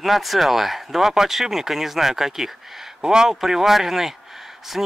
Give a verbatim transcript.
Одна целая. Два подшипника, не знаю каких. Вал приваренный.